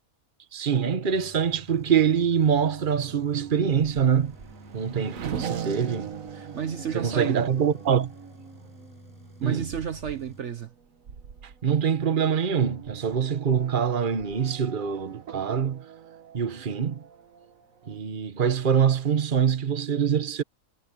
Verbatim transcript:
Sim, é interessante porque ele mostra a sua experiência, né, com o tempo que você teve. Mas e se eu Você já consegue sair? até colocar Mas e hum. se eu já sair da empresa? Não tem problema nenhum, é só você colocar lá o início do do cargo e o fim, e quais foram as funções que você exerceu.